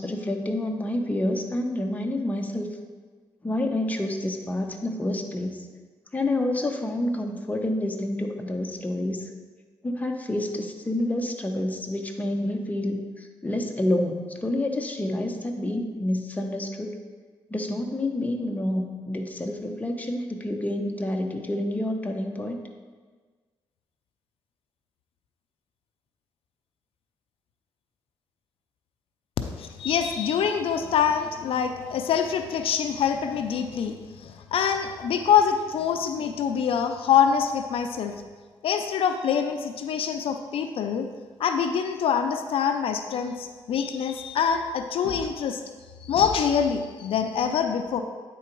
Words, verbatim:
reflecting on my fears and reminding myself why I chose this path in the first place. And I also found comfort in listening to others' stories who had faced similar struggles, which made me feel less alone. Slowly, I just realized that being misunderstood does not mean being wrong. Did self reflection help you gain clarity during your turning point? Yes, during those times, like self reflection helped me deeply, and because it forced me to be uh, honest with myself. Instead of blaming situations of people, I begin to understand my strengths, weakness, and a true interest more clearly than ever before.